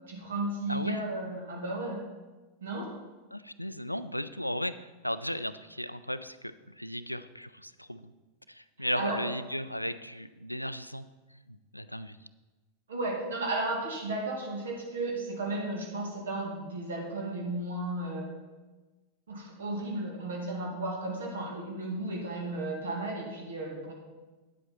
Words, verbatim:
Tu te prends un petit Ah bon? gars, heu ah bah ouais. Non? Ah punaise, non, pas du tout. En vrai, alors déjà, il y a un truc qui est incroyable, c'est que pédicure, c'est trop beau. Mais alors Alors pédicure avec du l'énergisant, la dernière vie. ouais, non, mais alors après, je suis d'accord sur le fait que c'est quand même, je pense, c'est un des alcools les moins, heu, horribles, on va dire, à boire comme ça. Enfin, le le goût est quand même, heu, pas mal et puis, heu, bon